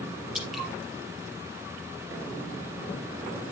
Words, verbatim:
(no speech)